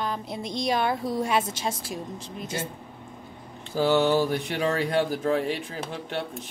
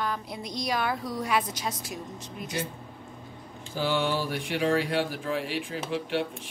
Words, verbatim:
Um, in the E R who has a chest tube. We okay. just So they should already have the dry atrium hooked up.